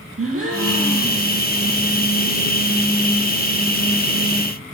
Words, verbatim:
(no speech)